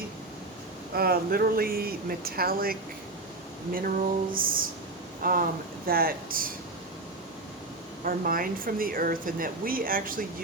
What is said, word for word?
uh, literally metallic minerals um, that are mined from the earth and that we actually use